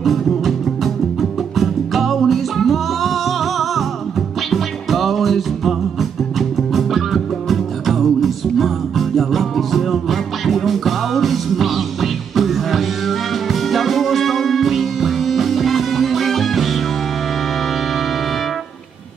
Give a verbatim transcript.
Kaunismaa, kaunismaa, ja kaunismaa, ja Lappi se on, Lappi on kaunismaa, pyhä ja luoston